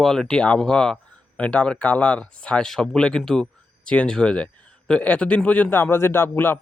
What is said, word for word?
Quality, আবহাওয়া, তারপরে colour, size সবগুলো কিন্তু চেঞ্জ হয়ে যায়। তো এতদিন পর্যন্ত আমরা যে ডাবগুলো